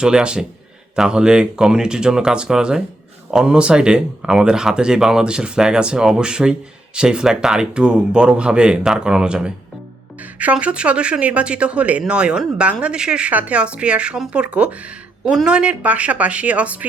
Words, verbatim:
চলে আসে তাহলে কমিউনিটির জন্য কাজ করা যায়। অন্য সাইডে আমাদের হাতে যে বাংলাদেশের ফ্ল্যাগ আছে অবশ্যই সেই ফ্ল্যাগটা আরেকটু বড়ভাবে দাঁড় করানো যাবে। সংসদ সদস্য নির্বাচিত হলে নয়ন বাংলাদেশের সাথে অস্ট্রিয়ার সম্পর্ক উন্নয়নের পাশাপাশি অস্ট্রিয়া